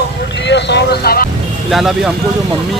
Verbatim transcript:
फिलहाल अभी हमको जो मम्मी